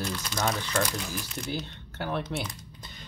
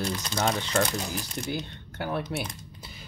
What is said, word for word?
is not as sharp as it used to be, kind of like me.